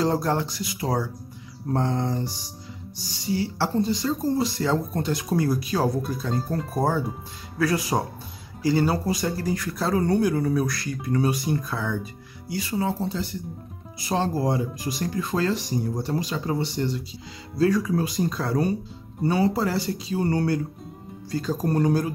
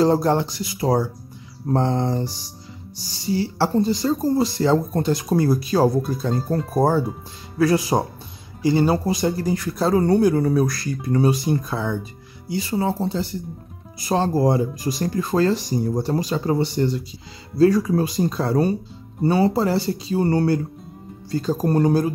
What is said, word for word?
pela Galaxy Store. Mas se acontecer com você algo que acontece comigo aqui, ó, vou clicar em concordo. Veja só, ele não consegue identificar o número no meu chip, no meu SIM card. Isso não acontece só agora, isso sempre foi assim. Eu vou até mostrar para vocês aqui. Veja que o meu SIM card um não aparece aqui o número, fica como número